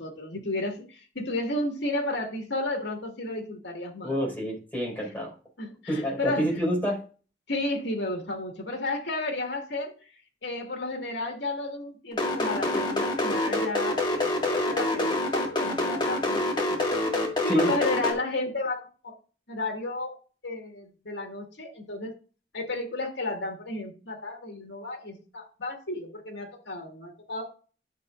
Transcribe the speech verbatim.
nosotros. Si tuvieras, si tuvieses un cine para ti solo, de pronto sí lo disfrutarías más. Uh, sí, sí, encantado. ¿A, Pero, ¿a ti sí te gusta? Sí, sí, me gusta mucho. Pero ¿sabes qué deberías hacer? Eh, por lo general, ya luego de un tiempo... Sí. Por lo general, la gente va como horario eh, de la noche, entonces hay películas que las dan, por ejemplo, la tarde y uno va y eso está vacío, porque me ha tocado, me ha tocado